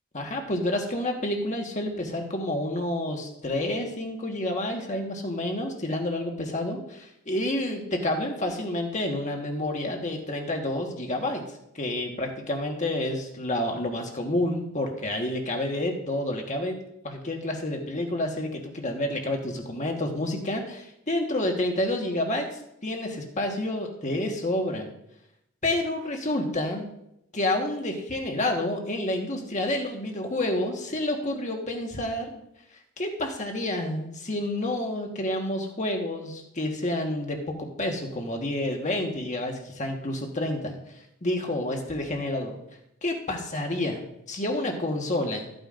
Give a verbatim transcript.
Ajá, pues verás que una película suele pesar como unos tres cinco gigabytes, ahí más o menos, tirándole algo pesado, y te caben fácilmente en una memoria de treinta y dos gigabytes, que prácticamente es la- lo más común, porque ahí le cabe de todo, le cabe cualquier clase de película, serie que tú quieras ver, le cabe tus documentos, música. Dentro de treinta y dos gigabytes tienes espacio de sobra. Pero resulta que a un degenerado en la industria de los videojuegos se le ocurrió pensar, ¿qué pasaría si no creamos juegos que sean de poco peso, como diez, veinte gigabytes, quizá incluso treinta? Dijo este degenerado, ¿qué pasaría si a una consola